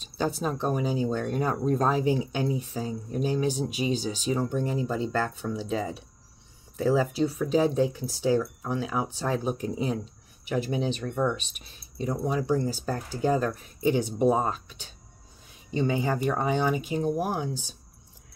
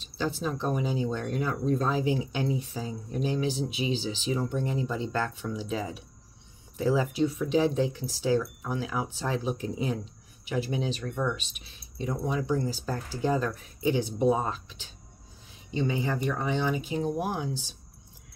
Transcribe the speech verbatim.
That's not going anywhere. You're not reviving anything. Your name isn't Jesus. You don't bring anybody back from the dead. They left you for dead. They can stay on the outside looking in. Judgment is reversed. You don't want to bring this back together. It is blocked. You may have your eye on a King of Wands.